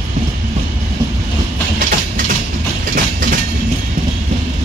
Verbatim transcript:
(no speech)